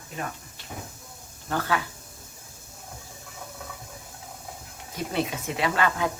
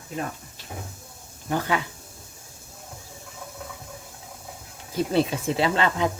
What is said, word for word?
พี่น้องเนาะค่ะคลิปนี้ก็สิได้ลาพา